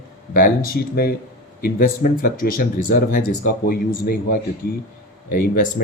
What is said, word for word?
balance sheet में investment fluctuation reserve है जिसका कोई यूज़ नहीं हुआ क्योंकि इन्वेस्टमेंट